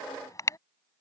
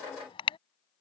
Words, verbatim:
(no speech)